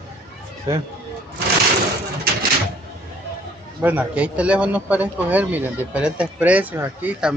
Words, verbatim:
Sí. Bueno, aquí hay teléfonos para escoger, miren, diferentes precios aquí también.